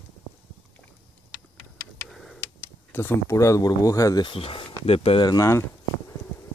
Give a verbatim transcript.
Estas son puras burbujas de, de pedernal.